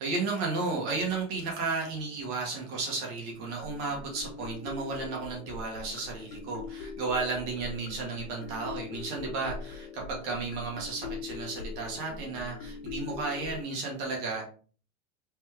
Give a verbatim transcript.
Ayun ang ano, ayun ang pinaka-iniiwasan ko sa sarili ko na umabot sa point na mawalan ako ng tiwala sa sarili ko. Gawa lang din 'yan minsan ng ibang tao, eh. Minsan 'di ba, kapagka may mga masasakit silang salita sa'tin na hindi mo kaya 'yan, minsan talaga